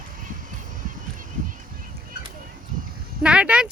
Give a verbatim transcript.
Nereden